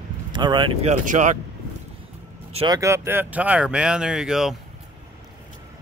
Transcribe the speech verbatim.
All right, if you got a chalk, chalk up that tire, man. There you go.